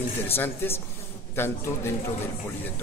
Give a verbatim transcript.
interesantes, tanto dentro del polideportivo